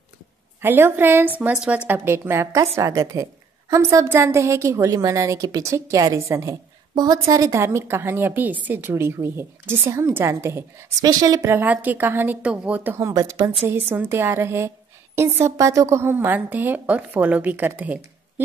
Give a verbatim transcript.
Hello friends, must watch update में आपका स्वागत है। हम सब जानते हैं कि होली मनाने के पीछे क्या रीजन है। बहुत सारी धार्मिक कहानियां भी इससे जुड़ी हुई है जिसे हम जानते हैं। स्पेशली प्रहलाद की कहानी तो वो तो हम बचपन से ही सुनते आ रहे हैं। इन सब बातों को हम मानते हैं और फॉलो भी करते हैं।